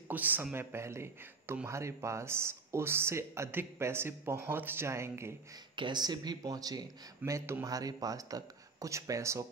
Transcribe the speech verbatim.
कुछ समय पहले तुम्हारे पास उससे अधिक पैसे पहुंच जाएंगे। कैसे भी पहुंचे, मैं तुम्हारे पास तक कुछ पैसों